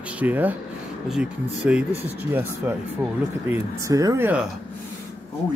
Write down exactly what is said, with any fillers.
Next year, as you can see, this is G S thirty-four. Look at the interior.